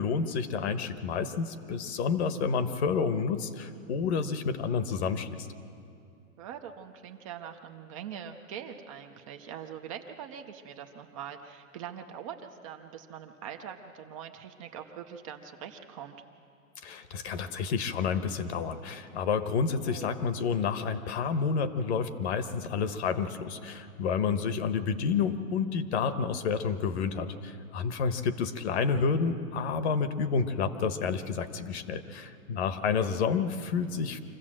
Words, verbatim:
lohnt sich der Einstieg meistens, besonders wenn man Förderungen nutzt oder sich mit anderen zusammenschließt. Förderung klingt ja nach einer Menge Geld eigentlich. Also vielleicht überlege ich mir das nochmal. Wie lange dauert es dann, bis man im Alltag mit der neuen Technik auch wirklich dann zurechtkommt? Das kann tatsächlich schon ein bisschen dauern. Aber grundsätzlich sagt man so, nach ein paar Monaten läuft meistens alles reibungslos, weil man sich an die Bedienung und die Datenauswertung gewöhnt hat. Anfangs gibt es kleine Hürden, aber mit Übung klappt das ehrlich gesagt ziemlich schnell. Nach einer Saison fühlt sich